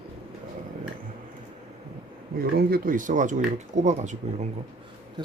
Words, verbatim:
뭐 이런 게 또 있어가지고 이렇게 꼽아가지고 이런 거